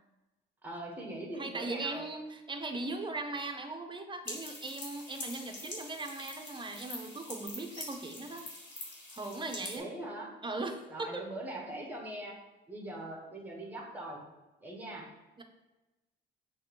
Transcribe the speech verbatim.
Ờ, suy nghĩ thì Hay tại vì em sao? em hay bị dướng vô drama mà em hông có biết á, kiểu như, em em là nhân vật chính trong cái drama đó, nhưng mà em là người cuối cùng được biết cái câu chuyện đó đó. Thường nó là vậy á. Vậy hả? Ừ. Rồi để bữa nào kể cho nghe. Bây giờ bây giờ đi gấp rồi. Vậy nha.